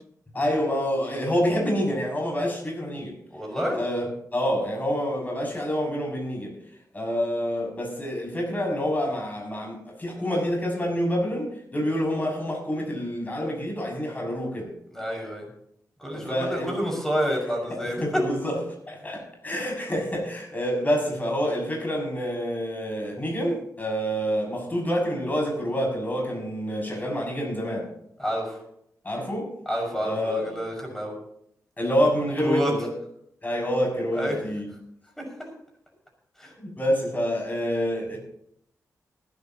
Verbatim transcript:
ايوه، ما هو هو بيحب نيجان يعني، هو ما بقاش بيكره نيجان. والله اه آه، يعني هو ما بقاش في عداوه بينه وبين نيجان. آه بس الفكره ان هو بقى مع مع في حكومه جديده كده اسمها نيو بابلون، دول بيقولوا هم هم حكومه العالم الجديد وعايزين يحرروه كده. ايوه ايوه، كل ف شويه كل كل نصايه يطلع له زي ده. بالظبط. بس فهو الفكره ان نيجان آه، مخطوب دلوقتي من اللي هو ذا كروات، اللي هو كان شغال مع نيجان زمان. عارف عارفه؟ عارف عارف آه، الراجل ده رخم قوي. اللي هو من غير ود كروات. ده. ايوه هو الكروات ايوه. دي. بس ف آه،